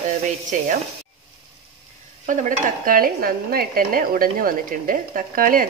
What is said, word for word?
Wait ചെയ്യാം. അപ്പോൾ നമ്മുടെ തക്കാളി നന്നായിട്ട് തന്നെ ഉടഞ്ഞു വന്നിട്ടുണ്ട്. തക്കാളി